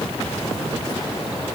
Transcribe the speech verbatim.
(no speech)